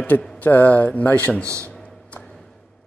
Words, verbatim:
United uh, Nations.